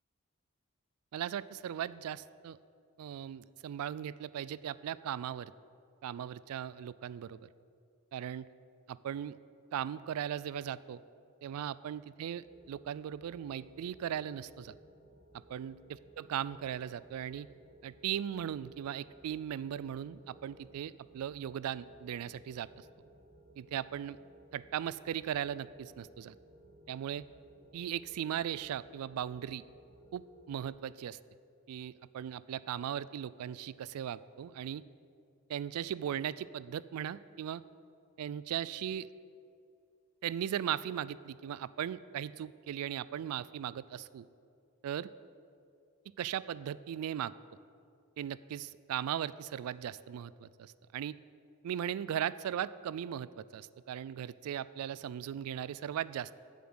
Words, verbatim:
मला असं वाटतं सर्वात जास्त अ, सांभाळून घेतलं पाहिजे ते आपल्या कामावर कामावरच्या लोकांबरोबर. कारण आपण काम करायला जेव्हा जातो, तेव्हा आपण तिथे लोकांबरोबर मैत्री करायला नसतो जात. आपण ते फक्त काम करायला जातोय आणि टीम म्हणून किंवा एक टीम मेंबर म्हणून आपण तिथे आपलं योगदान देण्यासाठी जात असतो. तिथे आपण थट्टा-मस्करी करायला नक्कीच नसतो जात. त्यामुळे ती एक सीमारेषा किंवा बाउंडरी खूप महत्त्वाची असते, की आपण आपल्या कामावरती लोकांशी कसे वागतो आणि त्यांच्याशी बोलण्याची पद्धत म्हणा किंवा त्यांच्याशी त्यांनी जर माफी मागितली किंवा आपण काही चूक केली आणि आपण माफी मागत असू, तर ती कशा पद्धतीने मागतो, हे नक्कीच कामावरती सर्वात जास्त महत्त्वाचं असतं. आणि मी म्हणेन घरात सर्वात कमी महत्त्वाचं असतं. कारण घरचे आपल्याला समजून घेणारे सर्वात जास्त